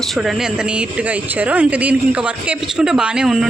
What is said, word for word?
చూడండి ఎంత నీట్గా ఇచ్చారో. ఇంకా దీనికి ఇంకా వర్క్ వేయించుకుంటే బాగానే ఉండు.